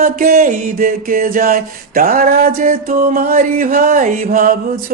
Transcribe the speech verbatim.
কেই ডেকে যায়, তারা যে তোমারই ভাই ভাবছো।